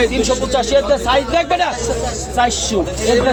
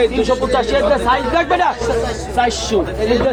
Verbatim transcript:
তিনশো পঁচাশি সাইজ দেখবে না চারশো